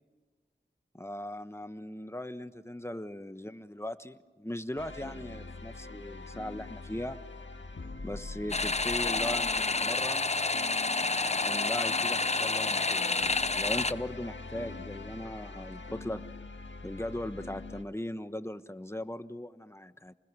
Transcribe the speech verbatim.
آه، انا من رايي ان انت تنزل الجيم دلوقتي، مش دلوقتي يعني في نفس الساعه اللي احنا فيها، بس تبتدي اللي هو انت تتمرن، لان ده هيفيدك ان شاء الله لما تكبر. لو انت برضو محتاج زي انا هظبط لك الجدول بتاع التمارين وجدول التغذيه، برضو انا معاك.